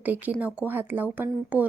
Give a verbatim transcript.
ते की नको हात लावू, पण पोर